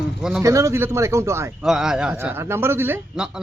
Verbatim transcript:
phone number দিলে তোমার অ্যাকাউন্টে আয় আয় আচ্ছা আর নাম্বারও দিলে